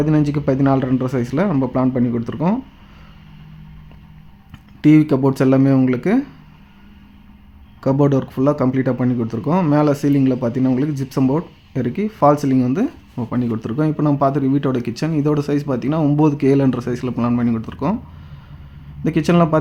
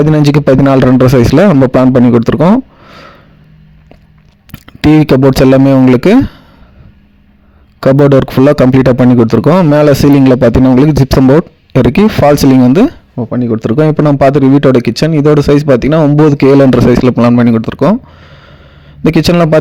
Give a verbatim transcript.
பதினஞ்சுக்கு பதினாலு ரெண்டரை சைஸில் நம்ம பிளான் பண்ணி கொடுத்துருக்கோம். டிவி கபோர்ட்ஸ் எல்லாமே உங்களுக்கு கபோர்ட் ஒர்க் ஃபுல்லாக கம்ப்ளீட்டாக பண்ணி கொடுத்துருக்கோம். மேலே சீலிங்கில் பார்த்தீங்கன்னா உங்களுக்கு ஜிப்சம் போர்ட் இறக்கி ஃபால் சீலிங் வந்து பண்ணி கொடுத்துருக்கோம். இப்போ நம்ம பார்த்துட்டு வீட்டோட கிச்சன் இதோட சைஸ் பார்த்தீங்கன்னா ஒம்பது கேலன்ற சைஸில் பிளான் பண்ணி கொடுத்துருக்கோம். இந்த கிச்சனில்